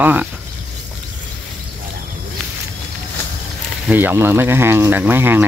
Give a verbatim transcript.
đó. Hy vọng là mấy cái hang đặt mấy hang này